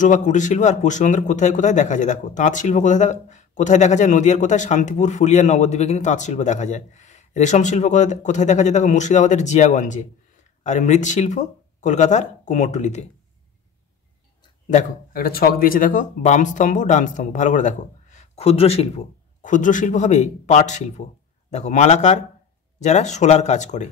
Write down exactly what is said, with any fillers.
বা কুটির শিল্প আর পশ্চিমবঙ্গের কোথায় কোথায় দেখা যায়? দেখো তাঁত শিল্প কোথায় কোথায় দেখা যায়? নদীয়ার কোথায়? শান্তিপুর, ফুলিয়া, নবদ্বীপে কিন্তু তাঁত শিল্প দেখা যায়। রেশম শিল্প কোথায় দেখা যায়? দেখো মুর্শিদাবাদের জিয়াগঞ্জে। আর মৃৎশিল্প কলকাতার কুমোরটুলিতে। দেখো একটা ছক দিয়েছে, দেখো বাম স্তম্ভ ডান স্তম্ভ, ভালো করে দেখো। ক্ষুদ্র শিল্প, ক্ষুদ্র শিল্প হবে পাট শিল্প। দেখো মালাকার যারা শোলার কাজ করে,